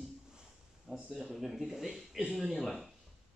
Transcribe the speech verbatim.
Als het even een beetje is er niet lang.